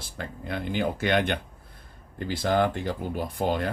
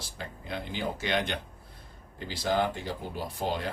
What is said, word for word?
spek ya, ini oke aja. Dia bisa tiga puluh dua volt ya.